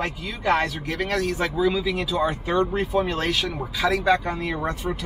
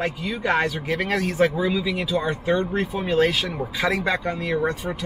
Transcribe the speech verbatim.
like you guys are giving us, he's like, we're moving into our third reformulation. We're cutting back on the erythritol.